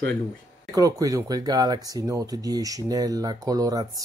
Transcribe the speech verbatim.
è lui. Eccolo qui dunque il Galaxy Note dieci nella colorazione